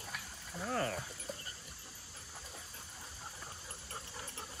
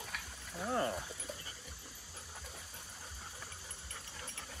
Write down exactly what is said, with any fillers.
Ah.